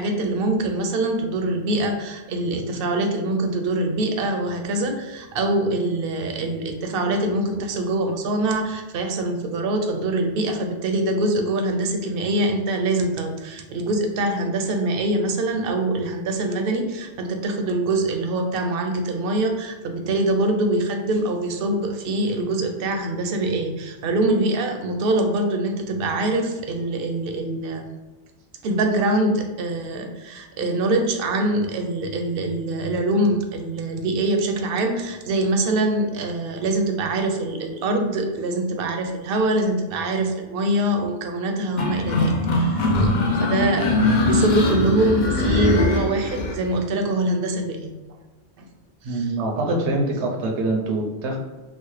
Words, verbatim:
الحاجات اللي ممكن مثلًا تضر البيئة، التفاعلات اللي ممكن تضر البيئة وهكذا، أو ال ال التفاعلات اللي ممكن تحصل جوّه مصانع فيحصل انفجارات فتضر البيئة، فبالتالي ده جزء جوّه الهندسة الكيميائية أنت لازم تاخده. الجزء بتاع الهندسة المائية مثلًا أو الهندسة المدني، فأنت بتاخد الجزء اللي هو بتاع معالجة المَيّة، فبالتالي ده برضه بيخدم أو بيصُب في الجزء بتاع هندسة بيئية. علوم البيئة مطالب برضه إن أنت تبقى عارف ال ال ال الbackground آآ knowledge عن ال ال ال العلوم البيئية بشكل عام، زي مثلًا آآ لازم تبقى عارف ال الأرض، لازم تبقى عارف الهوا، لازم تبقى عارف المَيّة ومكوناتها وما إلى ذلك. فده بيصُبّوا كلّهم في موضوع واحد زي ما قُلت لك وهو الهندسة البيئية. إمم، أعتقد فهمتِك أكتر كده، أنتم بتاخ